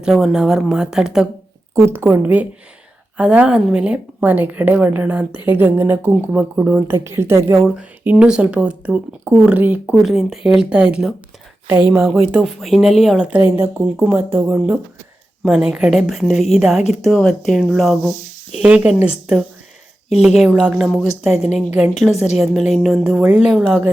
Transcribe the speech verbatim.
ಹತ್ರ one hour ಮಾತಾಡ್ತಾ ಕೂತ್ಕೊಂಡ್ವಿ. ಅದಾದಮೇಲೆ ಮನೆ ಕಡೆ ಹೊರಡೋಣ ಅಂತೇಳಿ ಗಂಗನ ಕುಂಕುಮ ಕೊಡು ಅಂತ ಕೇಳ್ತಾ ಇದ್ವಿ. ಅವಳು ಇನ್ನೂ ಸ್ವಲ್ಪ ಹೊತ್ತು ಕೂರ್ರಿ ಕೂರ್ರಿ ಅಂತ ಹೇಳ್ತಾ ಇದ್ಲು. ಟೈಮ್ ಆಗೋಯ್ತು. ಫೈನಲಿ ಅವಳ ಹತ್ರದಿಂದ ಕುಂಕುಮ ತೊಗೊಂಡು ಮನೆ ಕಡೆ ಬಂದ್ವಿ. ಇದಾಗಿತ್ತು ಅವತ್ತಿನ ವ್ಲಾಗು. ಹೇಗೆ ಅನ್ನಿಸ್ತು? ಇಲ್ಲಿಗೆ ವ್ಲಾಗ್ನ ಮುಗಿಸ್ತಾ ಇದ್ದೀನಿ. ಗಂಟ್ಲು ಸರಿ ಆದಮೇಲೆ ಇನ್ನೊಂದು ಒಳ್ಳೆ ವ್ಲಾಗ್